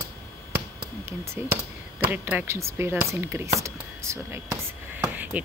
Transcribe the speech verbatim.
You can see the retraction speed has increased. So like this, it